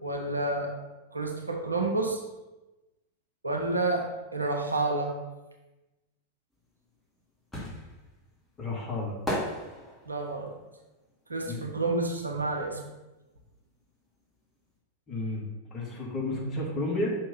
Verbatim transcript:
ولا كريستوفر كولومبوس ولا الرحالة؟ رحالة. لا غلط، كريستوفر كولومبوس سماه على اسمه. امم كريستوفر كولومبوس اكتشف كولومبيا.